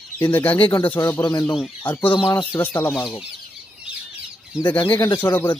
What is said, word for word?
இந்த கங்கை கொண்ட சோழபுரம் என்னும் அற்புதமான சிவஸ்தலமாகும். இந்த கங்கை கொண்ட சோழபுரத்தில்